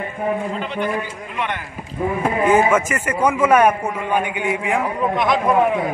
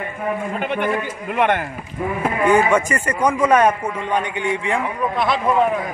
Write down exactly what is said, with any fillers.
ये बच्चे से कौन बोला है आपको ढुलवाने के लिए? भी हम लोग कहाँ ढुलवा रहे हैं?